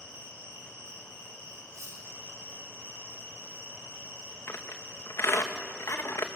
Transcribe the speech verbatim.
(no speech)